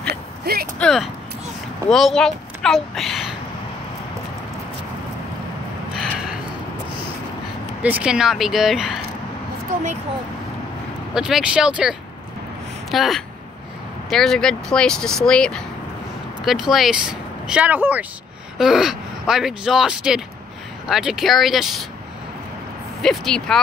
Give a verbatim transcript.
Uh. Whoa, whoa, no. This cannot be good. Let's go make home. Let's make shelter. Uh, there's a good place to sleep. Good place. Shadow Horse. Uh, I'm exhausted. I had to carry this fifty pound